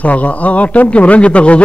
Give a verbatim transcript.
Taga agartam ke rang kita